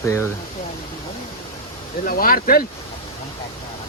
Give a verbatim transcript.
Pero... Elawar, tel!